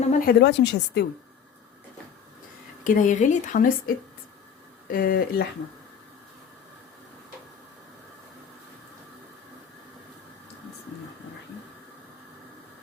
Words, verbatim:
الملح دلوقتي مش هيستوي كده، هي غليت هنسقط اللحمه. بسم الله الرحمن الرحيم.